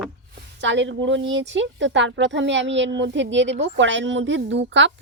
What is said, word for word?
চালের গুঁড়ো নিয়েছি। তো তার প্রথমে আমি এর মধ্যে দিয়ে দেব কড়াইয়ের মধ্যে দু কাপ